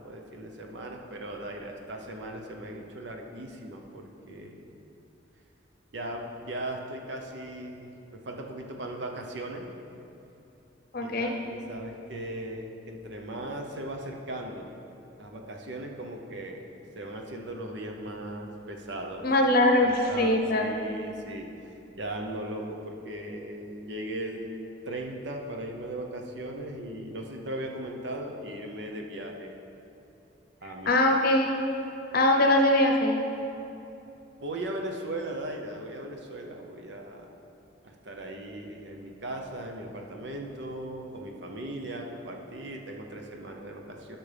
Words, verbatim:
de fin de semana, pero esta semana se me ha hecho larguísima porque ya, ya estoy casi, me falta un poquito para mis vacaciones. Ok. Y sabes que entre más se va acercando las vacaciones, como que se van haciendo los días más pesados. Más largos, sí, claro. Sí, sí, ya no lo, porque llegué el treinta para irme de vacaciones y no sé si te lo había comentado, irme de viaje a Ah, México. ok. ¿A dónde vas de viaje? Voy a Venezuela, Daira, voy a Venezuela, voy a, a estar ahí en mi casa, en mi apartamento, con mi familia, compartir, tengo tres semanas de vacaciones.